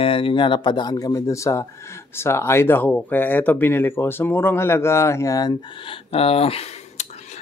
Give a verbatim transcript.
Yun nga, napadaan kami dun sa sa Idaho. Kaya eto binili ko sa murang halaga. Yan. Uh,